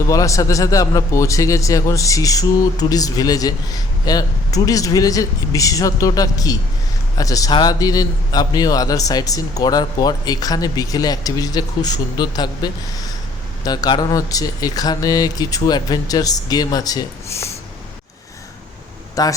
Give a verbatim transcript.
বলার সাথে সাথে আমরা পৌঁছে গেছি এখন শিশু ট্যুরিস্ট ভিলেজে। ট্যুরিস্ট ভিলেজের বিশেষত্বটা কি? আচ্ছা, সারাদিন আপনি আদার সাইট সিন করার পর এখানে বিকেলে অ্যাক্টিভিটিটা খুব সুন্দর থাকবে। তার কারণ হচ্ছে এখানে কিছু অ্যাডভেঞ্চারস গেম আছে, তার